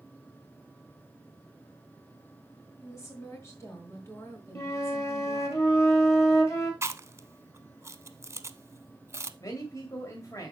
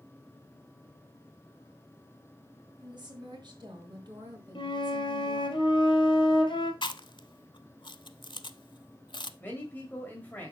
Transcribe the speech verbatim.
In the submerged dome, a door opened and something. Many people in France